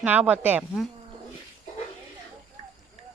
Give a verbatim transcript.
หนาวบ่แต้ม